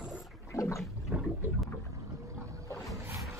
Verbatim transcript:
(no speech)